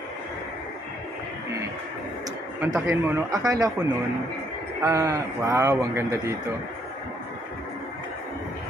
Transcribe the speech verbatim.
Hmm. Mantakin mo, no? Akala ko nun, ah, wow, ang ganda dito.